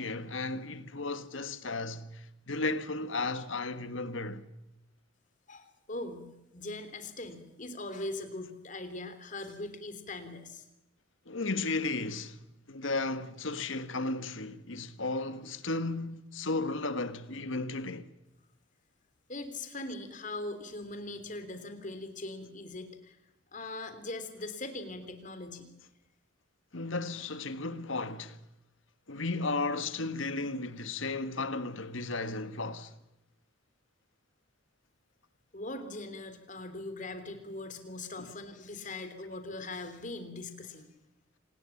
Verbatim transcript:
year, and it was just as delightful as I remembered. Oh, Jane Austen is always a good idea. Her wit is timeless. It really is. The social commentary is all still so relevant even today. It's funny how human nature doesn't really change, is it? Uh, just the setting and technology. That's such a good point. We are still dealing with the same fundamental desires and flaws. What genre uh, do you gravitate towards most often, beside what you have been discussing?